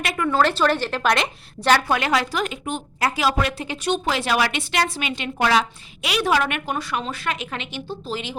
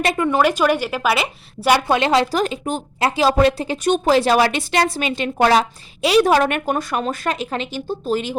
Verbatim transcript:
একটু নড়ে চড়ে যেতে পারে, যার ফলে হয়তো একটু একে অপরের থেকে চুপ হয়ে যাওয়া, ডিস্ট্যান্স মেনটেন করা, এই ধরনের কোনো সমস্যা এখানে কিন্তু তৈরি